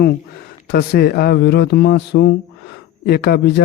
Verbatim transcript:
થશે? આ વિરોધમાં શું એકાબીજા